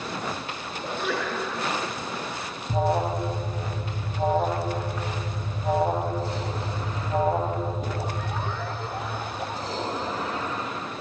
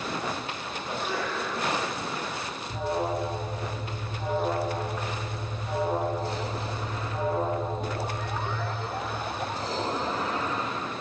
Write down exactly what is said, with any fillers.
(no speech)